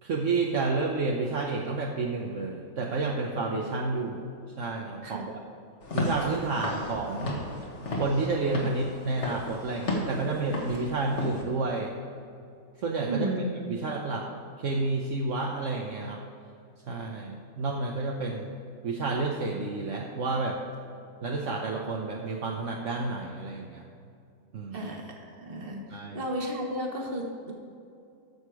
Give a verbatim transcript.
คือพี่จะเริ่มเรียนวิชาเอกตั้งแต่ปีหนึ่งเลย แต่ก็ยังเป็นฟาวเดชั่นอยู่ใช่ครับของแบบวิชาพื้นฐานของคนที่จะเรียนคณิตในอนาคตอะไรอย่างเงี้ยแต่ก็จะมีมีวิชาอื่นด้วย ส่วนใหญ่ก็จะเป็นแบบวิชาหลักๆเคมีชีวะอะไรอย่างเงี้ยครับใช่นอกนั้นก็จะเป็นวิชาเลือกเสรีแหละว่าแบบนักศึกษาแต่ละคนแบบมีความถนัดด้านไหนอะไรอย่างเงี้ยอืมอ่าใช่เราวิชาเลือกก็คือ